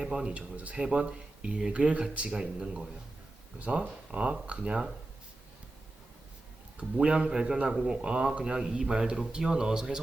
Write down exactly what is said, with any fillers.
세 번이죠. 그래서 세 번 읽을 가치가 있는 거예요. 그래서 어 그냥 그 모양 발견하고 아 그냥 이 말대로 끼워 넣어서 해석